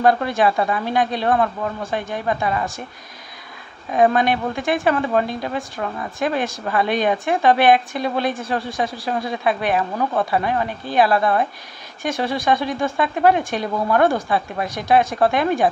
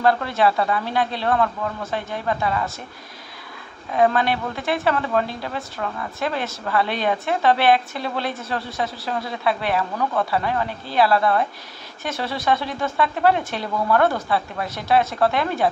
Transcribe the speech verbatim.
বার করে যাতায়াত আমি না গেলেও আমার বর মশাই যায় বা তারা আসে, মানে বলতে চাইছে আমাদের বন্ডিংটা বেশ স্ট্রং আছে, বেশ ভালোই আছে। তবে এক ছেলে বলেই যে শ্বশুর শাশুড়ির সংসারে থাকবে এমনও কথা নয়, অনেকেই আলাদা হয়। সে শ্বশুর শাশুড়ির দোষ থাকতে পারে, ছেলে বৌমারও দোষ থাকতে পারে, সেটা সে কথাই আমি যাচ্ছি।